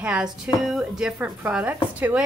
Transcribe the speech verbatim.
has two different products to it.